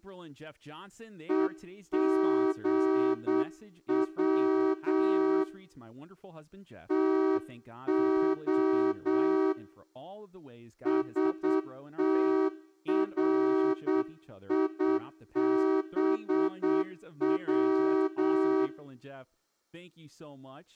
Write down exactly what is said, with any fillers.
April and Jeff Johnson. They are today's day sponsors, and the message is from April. Happy anniversary to my wonderful husband, Jeff. I thank God for the privilege of being your wife and for all of the ways God has helped us grow in our faith and our relationship with each other throughout the past thirty-one years of marriage. That's awesome, April and Jeff. Thank you so much.